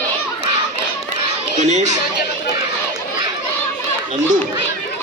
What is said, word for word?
Ganesh, Nandu